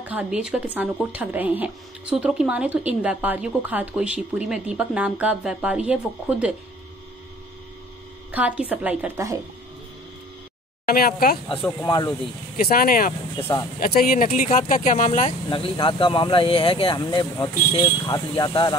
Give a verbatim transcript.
खाद बेचकर किसानों को ठग रहे हैं। सूत्रों की माने तो इन व्यापारियों को खाद कोई शिवपुरी में दीपक नाम का व्यापारी है, वो खुद खाद की सप्लाई करता है। नाम है आपका? अशोक कुमार लोधी। किसान है आप? किसान। अच्छा, ये नकली खाद का क्या मामला है? नकली खाद का मामला ये है कि हमने भौती से खाद लिया था।